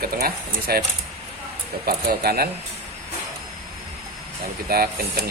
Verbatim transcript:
ke tengah, ini saya coba ke kanan, lalu kita kenceng.